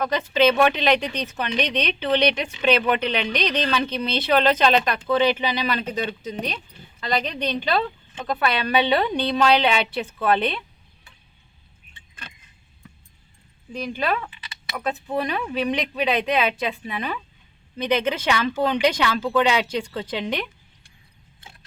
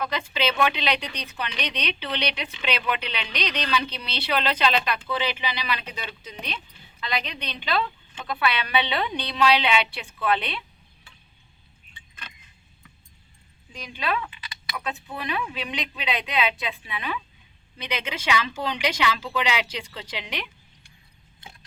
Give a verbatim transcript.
ఒక spray bottle అయితే తీసుకోండి. ఇది టూ లీటర్ స్ప్రే బాటిల్ అండి. ఇది మనకి మీషోలో చాలా తక్కువ రేట్లోనే మనకి దొరుకుతుంది. అలాగే దీంట్లో ఒక five ML neem oil add చేసుకోవాలి. దీంట్లో ఒక స్పూను విమ్ లిక్విడ్ అయితే యాడ్ చేస్తున్నాను. మీ దగ్గర షాంపూ ఉంటే షాంపూ కూడా యాడ్ చేసుకోవచ్చండి.